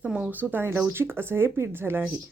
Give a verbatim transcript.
मऊसूत आणि लवचिक असं हे पीठ झालं आहे.